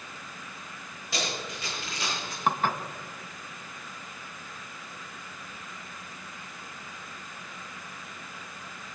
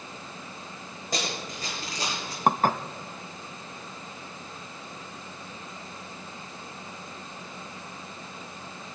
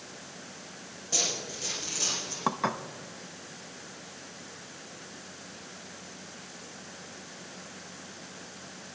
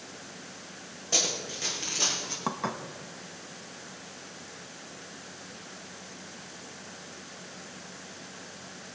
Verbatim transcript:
(no speech)